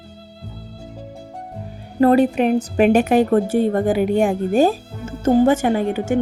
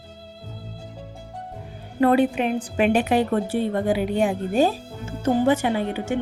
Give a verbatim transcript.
ನೋಡಿ ಫ್ರೆಂಡ್ಸ್, ಬೆಂಡೆಕಾಯಿ ಗೊಜ್ಜು ಇವಾಗ ರೆಡಿ ಆಗಿದೆ. ಇದು ತುಂಬ ಚೆನ್ನಾಗಿರುತ್ತೆ.